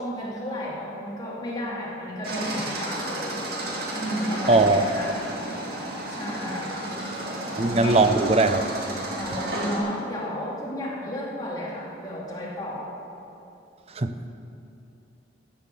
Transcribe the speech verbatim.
ตรงกันเท่าไหร่อ่ะมันก็ไม่ได้มันก็ต้องอ๋องั้นลองดูก็ได้ครับเดี๋ยวทุกอย่างเริ่มก่อนเลยค่ะเดี๋ยวจอยตอบ